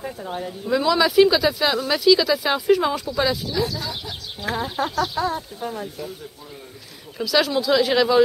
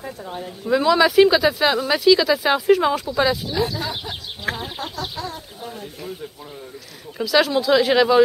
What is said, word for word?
Mais moi, ma fille, quand elle fait, ma fille, quand elle fait un refus, je m'arrange pour pas la filmer. C'est pas mal. Comme ça, je montre, j'irai voir le